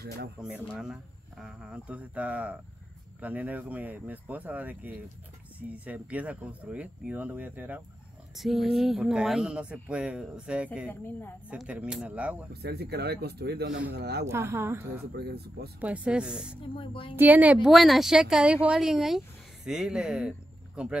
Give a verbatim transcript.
con mi hermana. Ajá, entonces está planeando con mi, mi esposa de que si se empieza a construir, ¿y dónde voy a traer agua? Sí, pues porque no, hay. no, no se puede, o sea se que termina, ¿no? se termina el agua. Usted dice que a la hora de construir, ¿de dónde vamos a dar agua? Ajá. Entonces eso porque es su pozo. Pues es, es muy bueno. Tiene buena checa, dijo alguien ahí. Sí, le uh-huh. compré